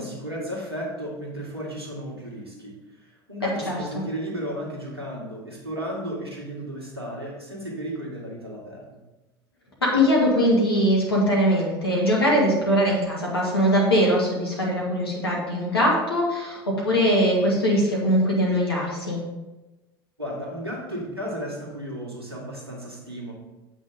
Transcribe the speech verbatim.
sicurezza e affetto, mentre fuori ci sono più rischi. Un Eh gatto si può certo. sentire libero anche giocando, esplorando e scegliendo dove stare, senza i pericoli della vita all'aperto. Ma mi chiedo quindi spontaneamente, giocare ed esplorare in casa bastano davvero a soddisfare la curiosità di un gatto oppure questo rischia comunque di annoiarsi? Guarda, un gatto in casa resta curioso se ha abbastanza stimolo.